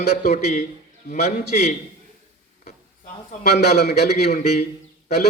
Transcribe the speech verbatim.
అందరితోటి మంచి సహసంబంధాలను కలిగి ఉండి తల్లి